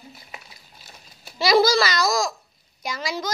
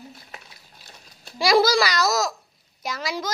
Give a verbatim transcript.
Yang Bul mau. Jangan Bul.